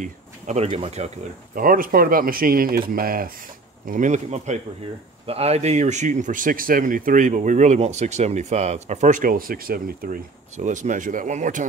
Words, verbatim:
I better get my calculator. The hardest part about machining is math. Well, let me look at my paper here. The I D, we're shooting for six seventy-three, but we really want six seventy-five. Our first goal is six seventy-three. So let's measure that one more time.